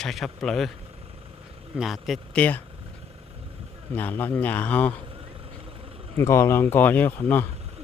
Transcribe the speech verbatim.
trái sắp lỡ nhà tê tê nhà lo nhà ho gò là gò như con nó